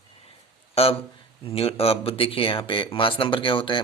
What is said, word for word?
अब न्यू अब देखिए यहाँ पे मास नंबर क्या होता है।